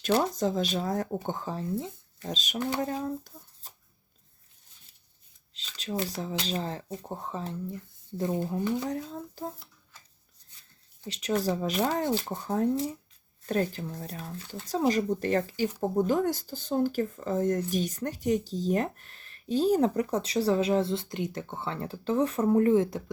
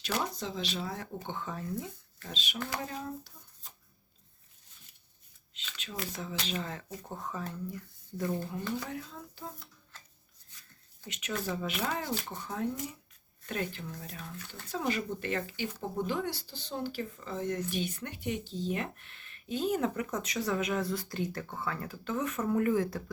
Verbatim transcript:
Що заважає у коханні? Першому варіанту. Що заважає у коханні? Другому варіанту. І що заважає у коханні? Третьому варіанту. Це може бути як і в побудові стосунків дійсних, ті, які є, і, наприклад, що заважає зустріти кохання. Тобто ви формулюєте